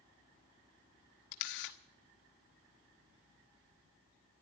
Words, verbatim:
(no speech)